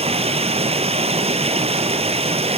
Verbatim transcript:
(no speech)